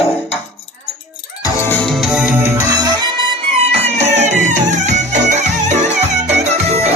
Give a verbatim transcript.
(no speech)